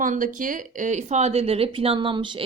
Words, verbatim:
andaki e, ifadeleri, planlanmış